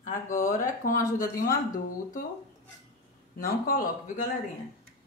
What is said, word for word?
Agora, com a ajuda de um adulto, não coloque, viu, galerinha?